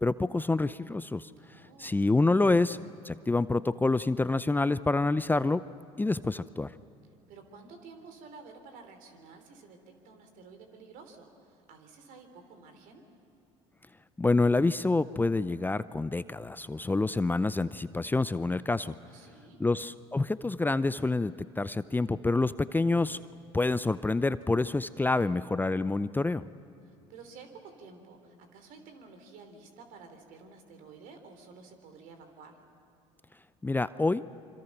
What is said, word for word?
pero pocos son rigurosos. Si uno lo es, se activan protocolos internacionales para analizarlo y después actuar. ¿Pero cuánto tiempo suele haber para reaccionar si se detecta un asteroide peligroso? ¿A veces hay poco margen? Bueno, el aviso puede llegar con décadas o solo semanas de anticipación, según el caso. Los objetos grandes suelen detectarse a tiempo, pero los pequeños pueden sorprender, por eso es clave mejorar el monitoreo. Pero si hay poco tiempo, ¿acaso hay tecnología lista para desviar un asteroide o solo se podría evacuar? Mira, hoy